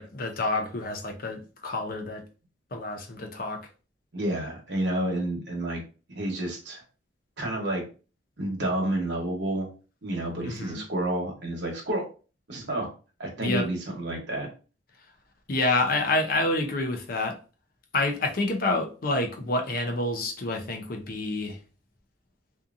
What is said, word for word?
the dog who has like the collar that allows him to talk. Yeah, you know, and and like he's just kind of like dumb and lovable, you know, but he sees a hmm squirrel and is like squirrel. So I think it'd Yep. be something like that. Yeah, I, I, I would agree with that. I, I think about like what animals do I think would be